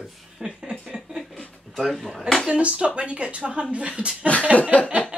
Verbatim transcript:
Don't mind. Are you going to stop when you get to a hundred?